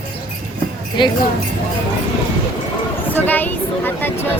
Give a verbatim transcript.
so guys आता just